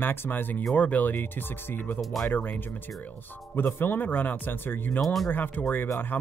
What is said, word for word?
maximizing your ability to succeed with a wider range of materials. With a filament runout sensor, you no longer have to worry about how